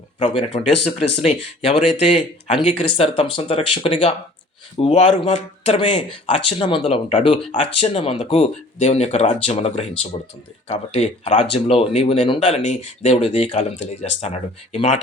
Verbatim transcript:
ప్రభువైనటువంటి యేసుక్రీస్తుని ఎవరైతే అంగీకరిస్తారో తమ సొంత రక్షకునిగా, వారు మాత్రమే ఆ చిన్న మందలో ఉంటాడు. ఆ చిన్న మందకు దేవుని యొక్క రాజ్యం అనుగ్రహించబడుతుంది. కాబట్టి రాజ్యంలో నీవు నేను ఉండాలని దేవుడు ఇదే కాలం తెలియజేస్తున్నాడు. ఈ మాట